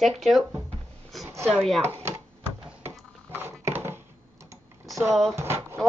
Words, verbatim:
stick to. So yeah. So